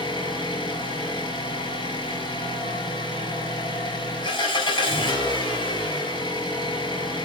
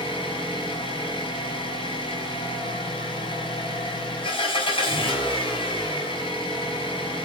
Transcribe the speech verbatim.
(no speech)